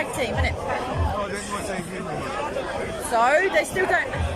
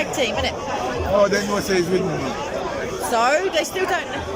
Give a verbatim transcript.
Team, isn't it? Oh, I don't know what size we need. So, they still don't...